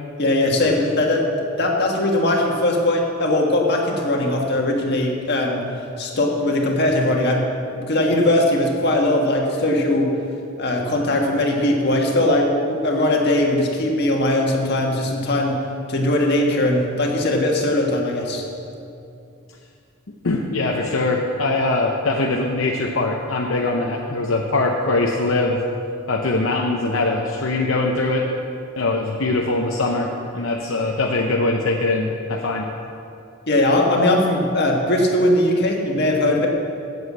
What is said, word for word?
Yeah, yeah, same. That, that, that, that's the reason why I actually first got, well, got back into running after originally um, stopped with the competitive running. I, because at university there was quite a lot of like social uh, contact with many people. I just felt like a run a day would just keep me on my own sometimes, just some time to enjoy the nature and, like you said, a bit of solo time, I guess. Yeah, for sure. I uh, definitely the nature part. I'm big on that. There was a park where I used to live uh, through the mountains and had a stream going through it. You know, it was beautiful in the summer, and that's uh, definitely a good way to take it in, I find. Yeah, yeah. I mean, I'm from uh, Bristol in the U K. You may have heard of it.